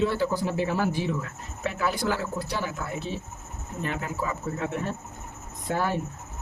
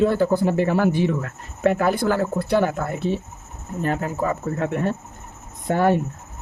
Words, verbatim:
तो क्वेश्चन नब्बे का मान जीरो होगा। पैंतालीस वाला में क्वेश्चन आता है कि यहाँ पे हमको आपको दिखाते हैं साइन